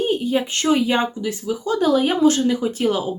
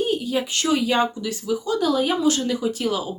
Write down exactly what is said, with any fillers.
І якщо я кудись виходила, я, може, не хотіла